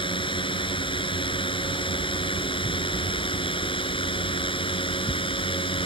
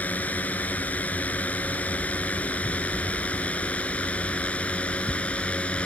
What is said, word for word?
(no speech)